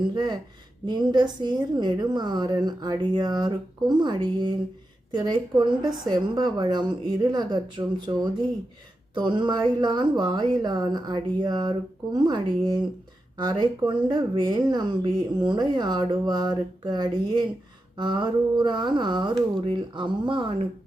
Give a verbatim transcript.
என்ற நின்ற சீர் நெடுமாறன் அடியாருக்கும் அடியேன் திரை கொண்ட செம்பவளம் இருளகற்றும் சோதி தொன்மயிலான் வாயிலான் அடியாருக்கும் அடியேன் அரை கொண்ட வேல் நம்பி முனையாடுவாருக்கு அடியேன் ஆரூரான் ஆரூரில் அம்மானுக்கு